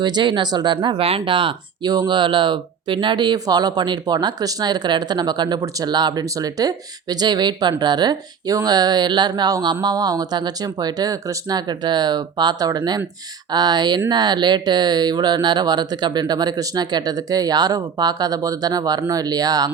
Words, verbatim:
விஜய் என்ன சொல்கிறாருன்னா, வேண்டாம் இவங்கள பின்னாடி ஃபாலோ பண்ணிட்டு போனால் கிருஷ்ணா இருக்கிற இடத்த நம்ம கண்டுபிடிச்சிடலாம் அப்படின்னு சொல்லிட்டு விஜய் வெயிட் பண்ணுறாரு. இவங்க எல்லாருமே அவங்க அம்மாவும் அவங்க தங்கச்சியும் போயிட்டு கிருஷ்ணா கிட்ட பார்த்த உடனே என்ன லேட்டு இவ்வளோ நேரம் வரதுக்கு அப்படின்ற மாதிரி கிருஷ்ணா கேட்டதுக்கு, யாரும் பார்க்காத போது தானே வரணும் இல்லையா,